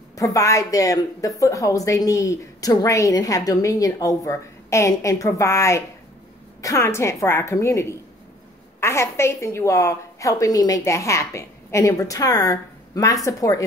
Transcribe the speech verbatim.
provide them the footholds they need to reign and have dominion over and, and provide content for our community. I have faith in you all helping me make that happen. And in return, my support is